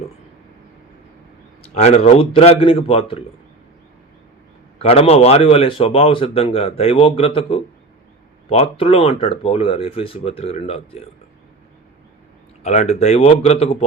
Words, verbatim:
ఆయన రౌద్రాగ్నికి పాత్రులు. కడమ వారి వలె స్వభావ సిద్ధంగా దైవోగ్రతకు పాత్రులు అంటాడు పౌలు గారు ఎఫెసీ పత్రిక రెండో అధ్యాయంలో. అలాంటి దైవోగ్రతకు